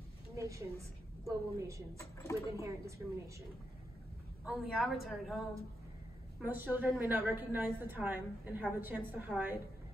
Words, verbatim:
nations, global nations, with inherent discrimination. Only I returned home. Most children may not recognize the time and have a chance to hide